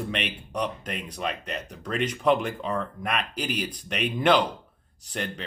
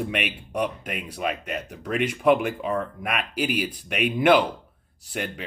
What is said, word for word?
to make up things like that. The British public are not idiots. They know, said Barry.